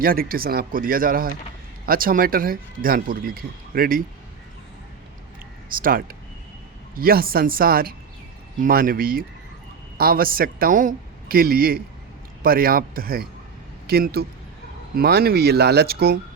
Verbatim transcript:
यह डिक्टेशन आपको दिया जा रहा है। अच्छा मैटर है, ध्यानपूर्वक लिखें। Ready, start. यह संसार मानवीय आवश्यकताओं के लिए पर्याप्त है, किंतु मानवीय लालच को